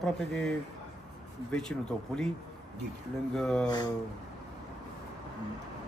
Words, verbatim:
Aproape de vecinul tău, Puli, lângă